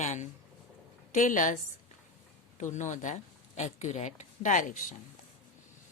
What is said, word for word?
can tell us to know the accurate direction.